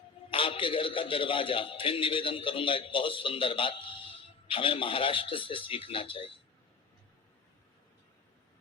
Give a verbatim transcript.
आपके घर का दरवाजा। फिर निवेदन करूंगा, एक बहुत सुंदर बात हमें महाराष्ट्र से सीखना चाहिए।